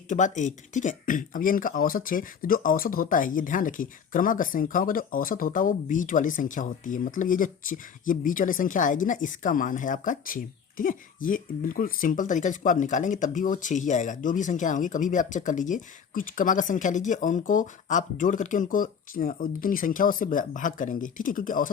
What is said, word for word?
के बाद एक, ठीक है। अब ये इनका औसत है, तो जो औसत होता है ये ध्यान रखिए, क्रमागत संख्याओं का जो औसत होता है वो बीच वाली संख्या होती है, मतलब ये जो ये बीच वाली संख्या आएगी ना, इसका मान है आपका छः, ठीक है। ये बिल्कुल सिंपल तरीका, इसको आप निकालेंगे तब भी वो छः ही आएगा। जो भी संख्या होंगी कभी भी आप चेक कर लीजिए, कुछ क्रमागत संख्या लीजिए और उनको आप जोड़ करके उनको जितनी संख्या उससे भाग करेंगे, ठीक है, क्योंकि औसत